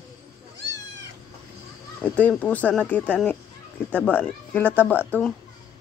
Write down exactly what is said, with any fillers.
Ito yung pusa nakita ni kita ba? Kila taba to.